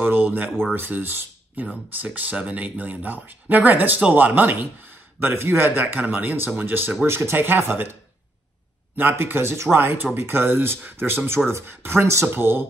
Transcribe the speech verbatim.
total net worth is, you know, six, seven, eight million dollars. Now, granted, that's still a lot of money, but if you had that kind of money and someone just said, we're just going to take half of it, not because it's right or because there's some sort of principle